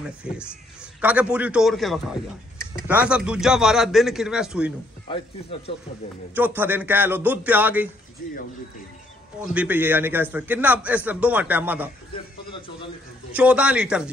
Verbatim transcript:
Face काके पूरी तोड़ के विखा यार। राणा साहब दूजा वारा दिन किनवे सूई नु चौथा दिन चौथा दिन कह लो दुध ते आ गई जी आउंदी पई है यानी कि इस कितना इस दोवां टाइमां दा चौदह लीटर